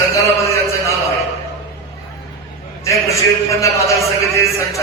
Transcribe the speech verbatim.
सरकारामध्ये याचं नाव आहे. जे कृषी उत्पन्न बाजार समिती संचालक